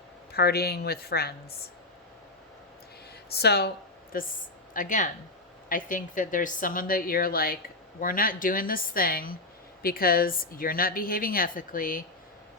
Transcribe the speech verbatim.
partying with friends. So this, again, I think that there's someone that you're like, we're not doing this thing because you're not behaving ethically.